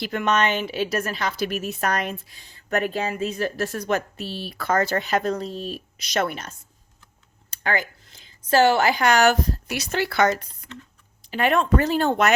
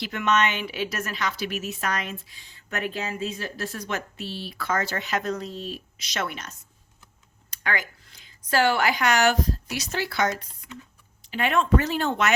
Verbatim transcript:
keep in mind, it doesn't have to be these signs. But again, these this is what the cards are heavily showing us. All right, so I have these three cards, and I don't really know why